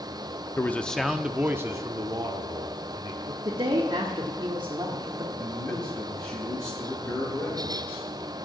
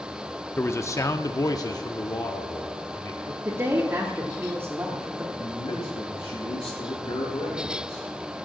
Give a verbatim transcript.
There was a sound of voices from the water. The day after Keel's left, the midst of the shields stood a pair of rays.